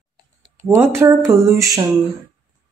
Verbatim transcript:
Water pollution.